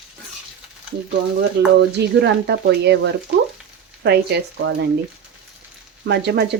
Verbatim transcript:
ఈ గోంగూరలో జిగురు అంతా పోయే వరకు ఫ్రై చేసుకోవాలండి. మధ్య మధ్య